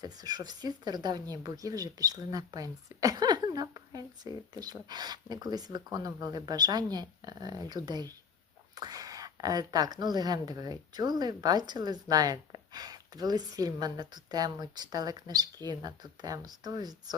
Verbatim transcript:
Це що всі стародавні боги вже пішли на пенсію. На пенсію пішли. Вони колись виконували бажання людей. Так, ну легенди ви чули, бачили, знаєте. Дивились фільми на ту тему, читали книжки на ту тему. сто відсотків